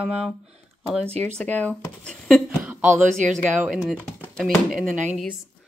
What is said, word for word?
all those years ago. all those years ago in the, I mean, in the nineties.